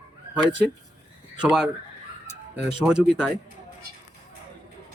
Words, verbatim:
হয়েছে সবার সহযোগিতায়।